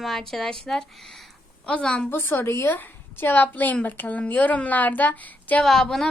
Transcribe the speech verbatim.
arkadaşlar. O zaman bu soruyu cevaplayın bakalım. Yorumlarda cevabını